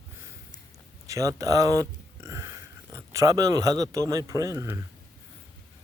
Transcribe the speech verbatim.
Shout out Travel Hagato, my friend.